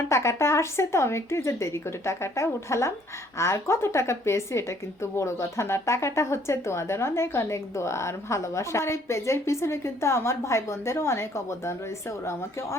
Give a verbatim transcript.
টাকাটা আসছে তো আমি একটু যে দেরি করে টাকাটা উঠালাম। আর কত টাকা পেয়েছি এটা কিন্তু বড় কথা না, টাকাটা হচ্ছে তোমাদের অনেক অনেক দোয়া আর ভালোবাসা। আমার এই পেজের পিছনে কিন্তু আমার ভাই বোনদেরও অনেক অবদান রয়েছে, ওরা আমাকে